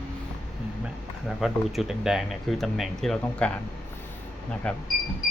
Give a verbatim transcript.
เห็นไหมแล้วก็ดูจุดแดงๆเนี่ยคือตำแหน่งที่เราต้องการนะครับ